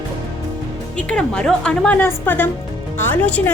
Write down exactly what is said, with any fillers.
ఇక్కడ మరో అనుమానాస్పదం ఆలోచన